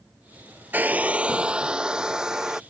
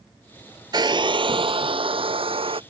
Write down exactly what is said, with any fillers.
(no speech)